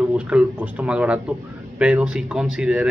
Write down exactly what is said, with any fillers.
busca el costo más barato, pero sí considere